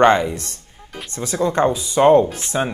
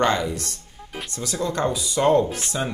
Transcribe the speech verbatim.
rise. Se você colocar o sol, sun,